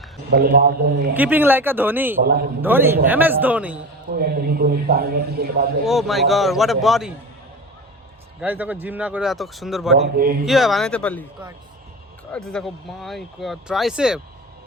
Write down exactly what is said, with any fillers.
Keeping like a Dhoni. Dhoni. M S Dhoni. Oh my god, what a body. Guys, দেখো gym না করে এত সুন্দর body কিভাবে বানাইতে পারলি? কাট দেখো, মাই গড, ট্রাইসেপ